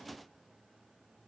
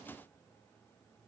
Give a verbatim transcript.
(no speech)